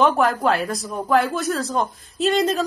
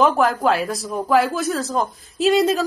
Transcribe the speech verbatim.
我拐拐的时候，拐过去的时候，因为那个